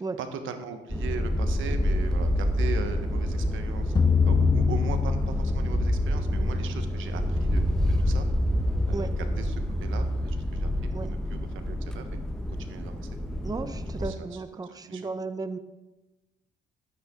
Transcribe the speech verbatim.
Ouais. Pas totalement oublier le passé, mais voilà, garder, heu, les mauvaises expériences, enfin, ou au moins pas pas forcément les mauvaises expériences, mais au moins les choses que j'ai appris de de tout ça, heu, Ouais. garder ce côté-là, les choses que j'ai appris pour Ouais. ne plus refaire les mêmes erreurs et continuer à avancer. Non, je suis tout à Avancer fait là-dessus, d'accord. Je suis sur dans le même